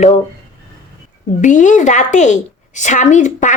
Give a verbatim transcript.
বিয়ের রাতে স্বামীর